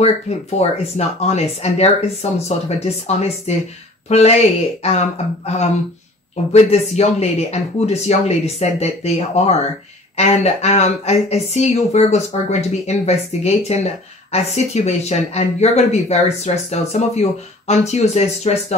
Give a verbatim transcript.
working for is not honest, and there is some sort of a dishonesty play um, um, with this young lady and who this young lady said that they are. And um, I, I see you Virgos are going to be investigating a situation, and you're going to be very stressed out. Some of you on Tuesday stressed out.